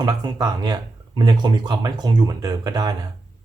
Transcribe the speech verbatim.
ความรักต่างๆเนี่ยมันยังคงมีความมั่นคงอยู่เหมือนเดิมก็ได้นะ